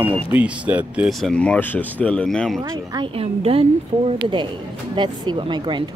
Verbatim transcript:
I'm a beast at this, and Marsha's still an amateur. Right, I am done for the day. Let's see what my grand